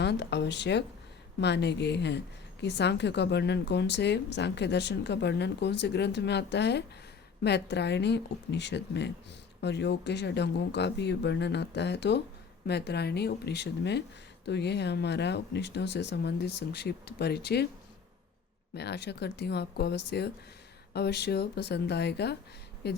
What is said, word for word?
सिद्धांत आवश्यक माने गए हैं। कि सांख्य का वर्णन कौन से सांख्य दर्शन का वर्णन कौन से ग्रंथ में आता है? मैत्रायणी उपनिषद में। और योग के षडंगों का भी वर्णन आता है तो मैत्रायणी उपनिषद में। तो ये है हमारा उपनिषदों से संबंधित संक्षिप्त परिचय। मैं आशा करती हूँ आपको अवश्य अवश्य पसंद आएगा।